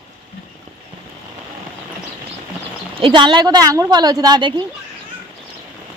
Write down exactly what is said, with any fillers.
এই জানলায় কোথায় আঙুর ফল হচ্ছে দাদা দেখি।